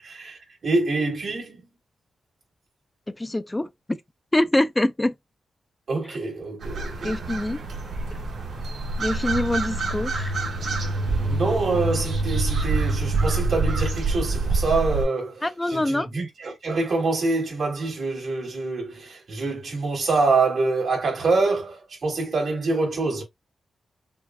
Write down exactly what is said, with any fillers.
Et, et puis, Et puis c'est tout. ok, ok. J'ai fini. J'ai fini mon discours. Non, euh, c'était, c'était, je, je pensais que tu allais dire quelque chose. C'est pour ça, euh, Ah non, j'ai- non, tu- non. vu que tu avais commencé, tu m'as dit, je, je, je, je- tu manges ça à, le- à quatre heures. Je pensais que tu allais me dire autre chose.